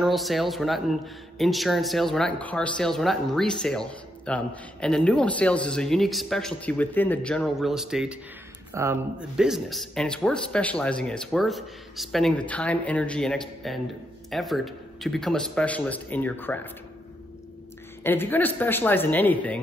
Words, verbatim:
general sales, we're not in insurance sales, we're not in car sales, we're not in resale. Um, and the new home sales is a unique specialty within the general real estate um, business. And it's worth specializing in. It's worth spending the time, energy, and, and effort to become a specialist in your craft. And if you're going to specialize in anything,